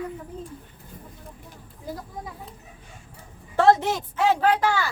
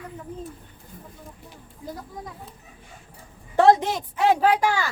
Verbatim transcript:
Lunok mo na lang. Tol, Dix, and Berta!